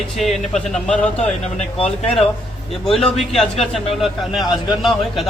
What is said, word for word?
છે એને પાસે નંબર હતો, એને મને કોલ કર્યો, એ બોલ્યો બી કે અજગર છે. મેં બોલા અને અજગર ના હોય, કદાચ